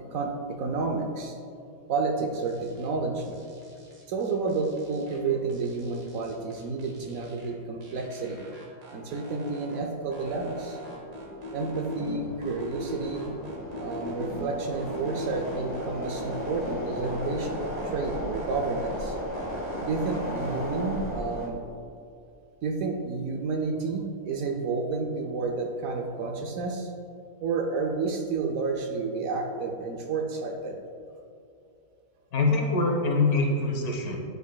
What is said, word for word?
economics, politics, or technology. It's also about cultivating the human qualities needed to navigate complexity, uncertainty, and ethical dilemmas. Empathy, curiosity, um, reflection, and foresight all become as important as innovation, trade, or governance. Do you think human, um, do you think humanity is evolving toward that kind of consciousness, or are we still largely reactive and short-sighted? I think we're in a transition.